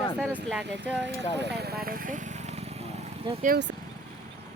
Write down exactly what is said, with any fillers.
સરસ લાગે જો અહીંયા ફોટા પાડે છે જો કેવું